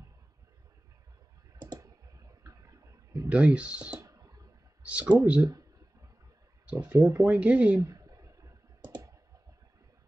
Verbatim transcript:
Dice scores it. It's a four-point game.